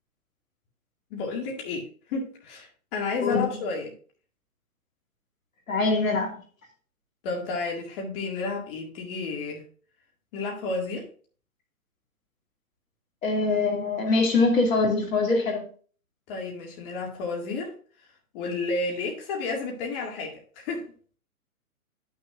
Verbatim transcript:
بقول لك ايه؟ انا عايزه العب قولي. شويه. تعالي نلعب. طب تعالي، تحبي نلعب ايه؟ تيجي نلعب فوازير. آه ماشي، ممكن فوازير فوازير حلو. طيب ماشي، نلعب فوازير. واللي اللي يكسب يعزم التاني على حاجه.